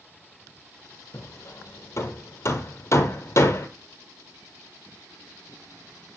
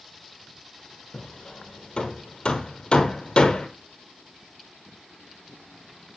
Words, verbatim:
(no speech)